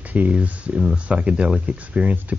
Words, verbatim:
in the psychedelic experience to